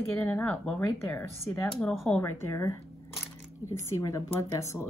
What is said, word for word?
Get in and out. Well, right there, see that little hole right there? You can see where the blood vessel